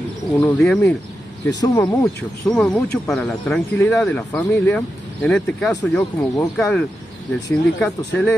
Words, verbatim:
unos diez mil, que suma mucho, suma mucho para la tranquilidad de la familia. En este caso yo como vocal del sindicato C L E